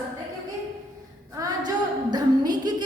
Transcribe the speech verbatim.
सकते हैं, क्योंकि जो धमनी की